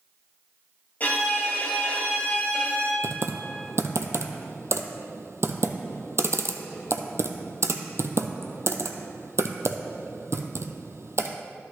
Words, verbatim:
(no speech)